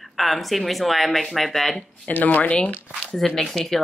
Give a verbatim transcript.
Um, same reason why I make my bed in the morning, because it makes me feel